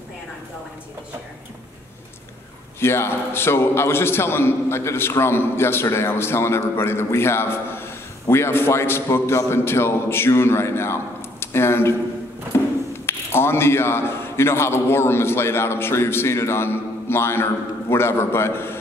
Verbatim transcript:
plan on going to this year? Yeah, so I was just telling, I did a scrum yesterday, I was telling everybody that we have, we have fights booked up until June right now. And on the, uh, you know how the war room is laid out, I'm sure you've seen it online or whatever, but